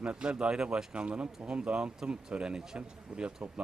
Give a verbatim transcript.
Hizmetler Daire Başkanlığı'nın tohum dağıtım töreni için buraya toplandık.